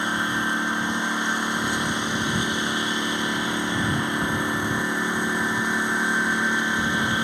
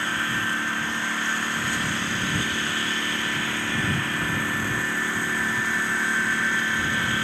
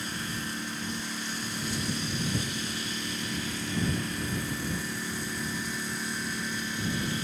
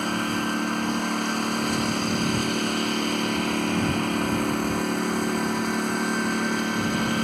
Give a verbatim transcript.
(no speech)